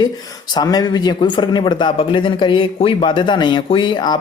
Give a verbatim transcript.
सामने भी बीजिए, कोई फर्क नहीं पड़ता। आप अगले दिन करिए, कोई बाध्यता नहीं है, कोई आप